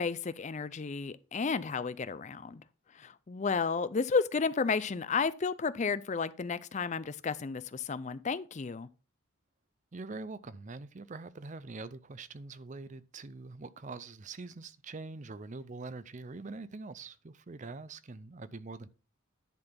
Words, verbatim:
basic energy, and how we get around. Well, this was good information. I feel prepared for like the next time I'm discussing this with someone. Thank you. You're very welcome, man. If you ever happen to have any other questions related to what causes the seasons to change or renewable energy or even anything else, feel free to ask and I'd be more than